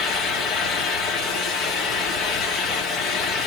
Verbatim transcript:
(no speech)